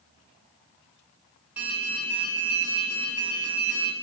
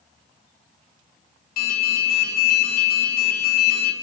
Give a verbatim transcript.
(no speech)